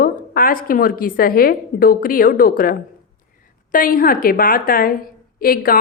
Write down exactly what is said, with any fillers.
तो आज की मोर किस्सा है डोकरी और डोकरा। त यहाँ के बात आए, एक गांव